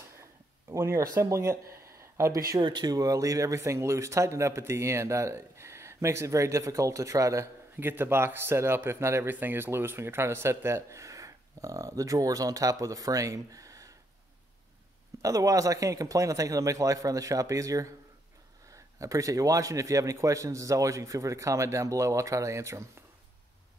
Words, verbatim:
when you're assembling it, I'd be sure to uh, leave everything loose. Tighten it up at the end. I, it makes it very difficult to try to get the box set up if not everything is loose when you're trying to set that uh, the drawers on top of the frame. Otherwise, I can't complain. I think it'll make life around the shop easier. I appreciate you watching. If you have any questions, as always, you can feel free to comment down below. I'll try to answer them.